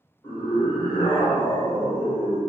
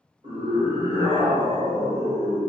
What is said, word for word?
(no speech)